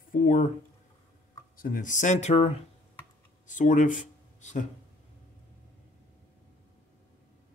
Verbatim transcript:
four. It's in the center, sort of. So